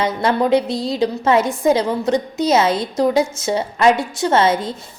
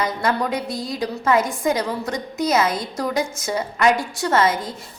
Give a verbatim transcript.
നമ്മുടെ വീടും പരിസരവും വൃത്തിയായി തുടച്ച് അടിച്ചുവാരി